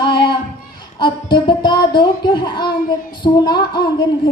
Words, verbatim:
आया। अब तो बता दो क्यों है आंगन सोना आंगन घर